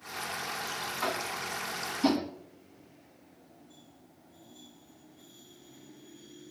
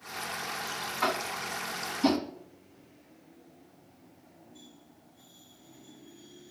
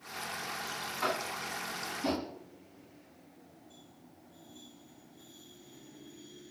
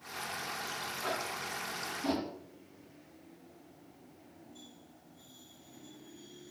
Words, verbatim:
(no speech)